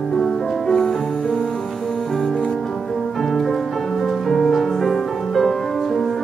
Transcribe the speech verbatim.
(no speech)